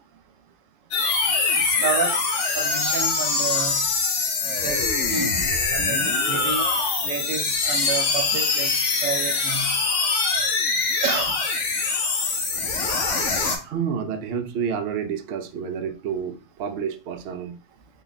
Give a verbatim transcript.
Power, permissions, and uh, safety, and then living relatives and uh, public privateness. Ah, that helps. We already discussed whether it to publish personal